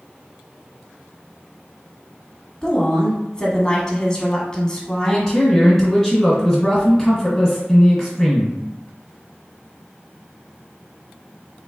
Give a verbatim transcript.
"Go on," said the knight to his reluctant squire. The interior into which he looked was rough and comfortless in the extreme.